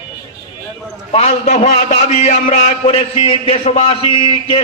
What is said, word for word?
পাঁচ দফা দাবি আমরা করেছি দেশবাসীকে